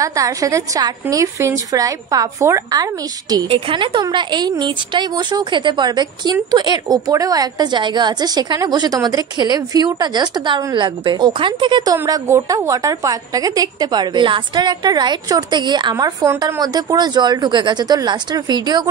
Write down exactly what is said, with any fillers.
তার সাথে চাটনি, French fry, পাঁপড় আর মিষ্টি। এখানে তোমরা এই নিচটাই বসেও খেতে পারবে, কিন্তু এর ওপরেও একটা জায়গা আছে, সেখানে বসে তোমাদের খেলে ভিউটা জাস্ট দারুণ লাগবে। ওখান থেকে তোমরা গোটা ওয়াটার পার্কটাকে দেখতে পারবে। লাস্টের একটা রাইড চড়তে গিয়ে আমার ফোনটার মধ্যে পুরো জল ঢুকে গেছে, তো লাস্টের ভিডিও